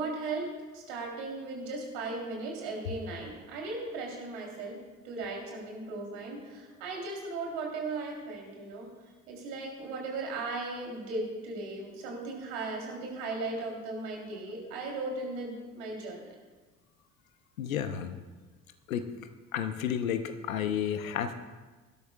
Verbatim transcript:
What helped starting with just five minutes every night. I didn't pressure myself to write something profound. I just wrote whatever I felt, you know. It's like whatever I did today, something high, something highlight of the my day, I wrote in the my journal. Yeah, like I'm feeling like I have